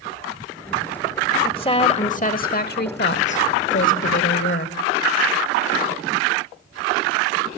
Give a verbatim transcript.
Sad, unsatisfactory thoughts, those of the widow were.